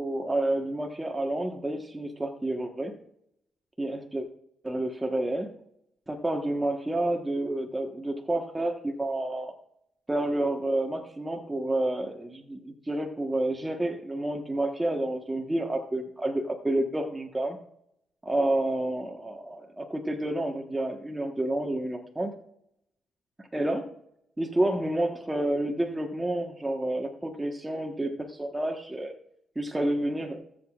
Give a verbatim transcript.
à- du mafia à Londres. D'ailleurs, c'est une histoire qui est vraie, qui est inspirée de faits réels. Ça parle d'une mafia de, de, de trois frères qui vont faire leur euh, maximum pour, euh, je je dirais, pour euh, gérer le monde du mafia dans une ville appelée, appelée Birmingham, à, à côté de Londres, je dirais une heure de Londres ou une heure trente. Et là, l'histoire nous montre euh, le développement, genre euh, la progression des personnages euh, jusqu'à devenir